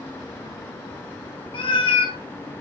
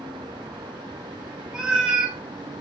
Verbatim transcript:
(no speech)